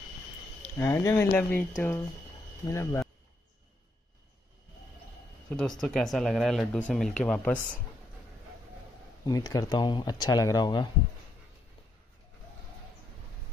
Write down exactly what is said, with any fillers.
आजा मेरा बेटो, मेरा बा। तो दोस्तों कैसा लग रहा है लड्डू से मिलके वापस? उम्मीद करता हूँ अच्छा लग रहा होगा।